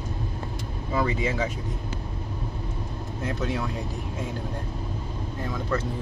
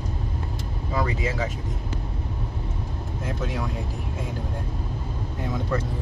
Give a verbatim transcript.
I'll read the young guy should be. And put it on here, D. I ain't doing that. And when the person who